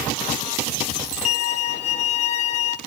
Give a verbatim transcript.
(no speech)